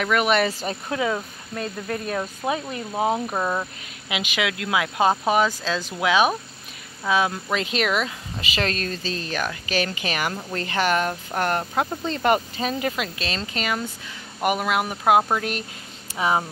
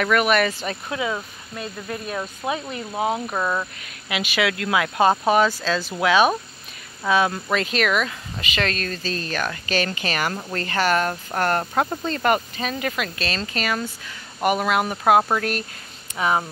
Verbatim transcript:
I realized I could have made the video slightly longer and showed you my pawpaws as well. Um, right here, I'll show you the uh, game cam. We have uh, probably about ten different game cams all around the property. Um,